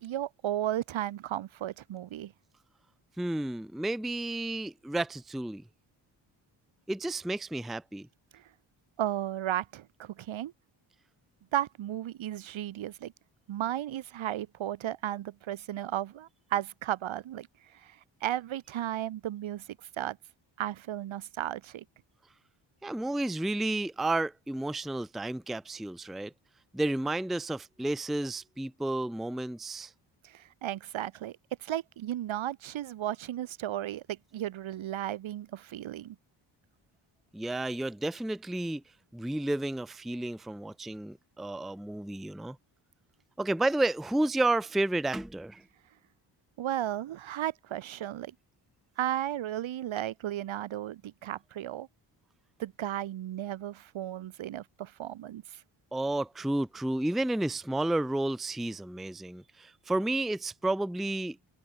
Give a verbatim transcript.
Your all time comfort movie. Hmm, maybe Ratatouille. It just makes me happy. Uh, rat cooking. That movie is genius. Like mine is Harry Potter and the Prisoner of Azkaban. Like every time the music starts, I feel nostalgic. Yeah, movies really are emotional time capsules, right? They remind us of places, people, moments. Exactly. It's like you're not just watching a story, like you're reliving a feeling. Yeah, you're definitely reliving a feeling from watching a, a movie, you know? Okay, by the way, who's your favorite actor? Well, hard question. Like I really like Leonardo DiCaprio. The guy never phones in a performance. Oh, true, true. Even in his smaller roles, he's amazing. For me, it's probably